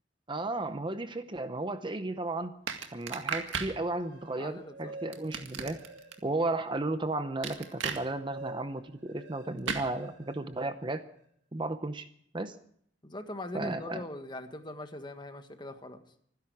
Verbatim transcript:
اه، ما هو دي فكره، ما هو تلاقيه جه طبعا كان مع حاجات كتير قوي عايزه تتغير، حاجات كتير قوي مش عاجباه. وهو راح قالوا له طبعا، قال لك انت هترد علينا دماغنا يا عم، وتيجي تقرفنا وتعمل لنا حاجات وتغير حاجات وبعض تمشي بس. بالظبط، هم ف... عايزين ف... يفضلوا يعني تفضل ماشيه زي ما هي ماشيه كده وخلاص.